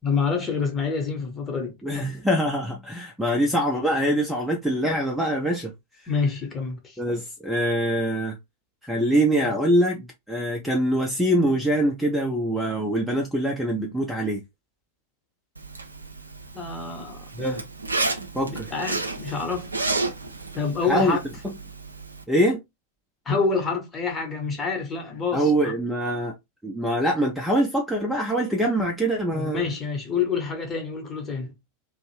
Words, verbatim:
انا ما اعرفش غير اسماعيل ياسين في الفتره دي. ما دي صعبة بقى، هي دي صعوبة اللعبة بقى يا باشا. ماشي كمل. بس آه خليني اقول لك، آه كان وسيم وجان كده و- والبنات كلها كانت بتموت عليه. آه آه، فكر. مش عارف، مش عارف. طب اول حاول حرف. تفكر. ايه؟ اول حرف اي حاجه، مش عارف، لا باص. او ما ما لا ما انت حاول تفكر بقى، حاول تجمع كده ما. ماشي ماشي، قول قول حاجه تاني، قول كله تاني.